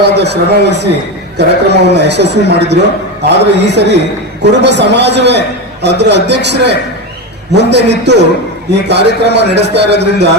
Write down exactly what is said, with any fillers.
ಶ್ರಮವಹಿಸಿ ಕಾರ್ಯಕ್ರಮವನ್ನು ಯಶಸ್ವಿ ಮಾಡಿದ್ರು. ಆದ್ರೆ ಈ ಸರಿ ಕುರುಬ ಸಮಾಜವೇ ಅದರ ಅಧ್ಯಕ್ಷರೇ ಮುಂದೆ ನಿಂತು ಈ ಕಾರ್ಯಕ್ರಮ ನಡೆಸ್ತಾ ಇರೋದ್ರಿಂದ